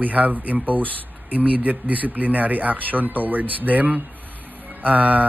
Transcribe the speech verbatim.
We have imposed immediate disciplinary action towards them. Uh,